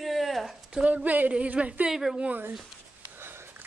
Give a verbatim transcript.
Yeah, Toad Mayday is my favorite one.